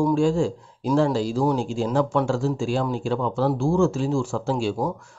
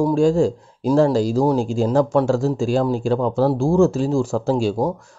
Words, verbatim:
போக முடியாது. இந்தாண்ட இதுவும் நிற்கிது. என்ன பண்ணுறதுன்னு தெரியாமல் நிற்கிறப்ப அப்போ தான் தூரத்துலேருந்து ஒரு சத்தம் கேட்கும்.